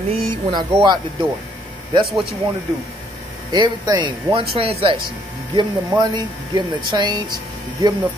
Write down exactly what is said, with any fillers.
need when I go out the door. That's what you want to do. Everything, one transaction. You give them the money, you give them the change, you give them the